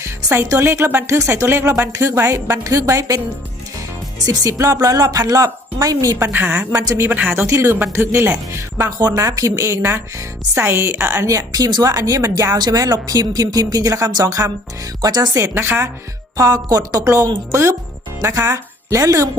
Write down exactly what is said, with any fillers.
ใส่ตัวเลขแล้วบันทึกใส่ตัวเลขแล้วบันทึกไว้บันทึกไว้เป็นสิบสิบรอบร้อยรอบพันรอบไม่มีปัญหามันจะมีปัญหาตรงที่ลืมบันทึกนี่แหละบางคนนะพิมพ์เองนะใส่อันเนี้ยพิมพ์ว่าอันนี้มันยาวใช่ไหมเราพิมพ์พิมพ์พิมพ์พิมพ์ทีละคำสองคำกว่าจะเสร็จนะคะพอกดตกลงปุ๊บนะคะแล้วลืม